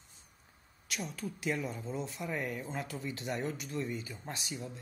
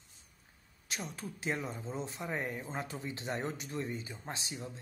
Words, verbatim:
Ciao a tutti, allora volevo fare un altro video, dai, oggi due video, ma sì, vabbè.